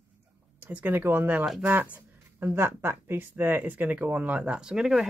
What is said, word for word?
is going to go on there like that, and that back piece there is going to go on like that. So I'm going to go ahead